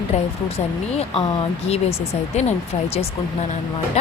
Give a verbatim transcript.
Dry fruits అన్నీ గీ వేసేసి అయితే నేను ఫ్రై చేసుకుంటున్నాను అనమాట.